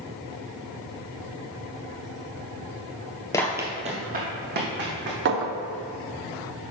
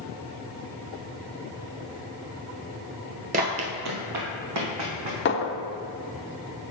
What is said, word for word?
(no speech)